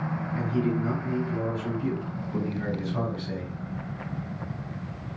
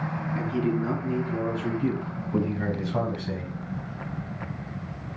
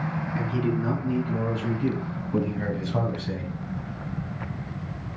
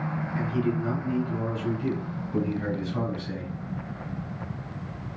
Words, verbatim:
and he did not need Laura's rebuke when he heard his father say,